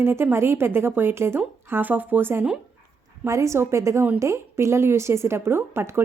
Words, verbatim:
నేనైతే మరీ పెద్దగా పోయట్లేదు, హాఫ్ హాఫ్ పోసాను. మరీ సోప్ పెద్దగా ఉంటే పిల్లలు యూజ్ చేసేటప్పుడు పట్టుకో